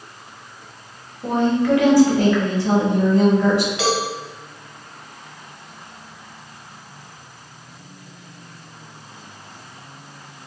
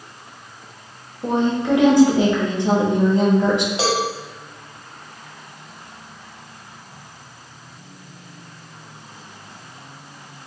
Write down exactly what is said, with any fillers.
Boy, go down to the bakery and tell them you're a young Gert.